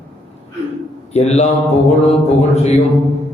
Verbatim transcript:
எல்லாம் புகழும் புகழ்ச்சியும்